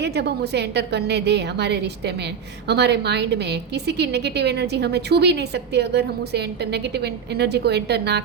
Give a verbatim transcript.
ये जब हम उसे एंटर करने दें हमारे रिश्ते में, हमारे माइंड में, किसी की नेगेटिव एनर्जी हमें छू भी नहीं सकती अगर हम उसे एंटर नेगेटिव एनर्जी को एंटर ना